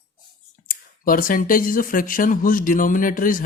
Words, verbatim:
Percentage is a fraction whose denominator is